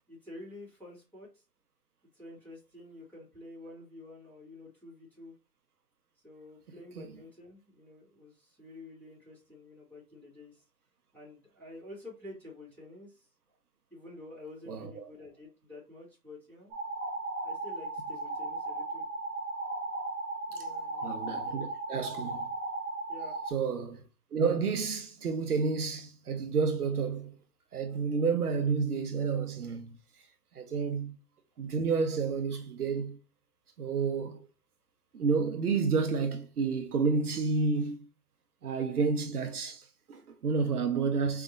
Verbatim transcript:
It's a really fun sport. It's so interesting. You can play one v one or you know two v two. So playing Okay. badminton, you know, was really really interesting. You know, back in the days, and I also played table tennis, even though I wasn't really Wow. good at it that much. But you know, I still liked table tennis a little. And Wow, that, that's cool. yeah, So, you know, this table tennis that you just brought up, I remember in those days when I was in, I think, junior secondary school then. So, you know, this is just like a community uh, event that one of our brothers